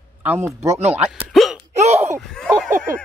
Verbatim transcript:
I almost broke. No, I.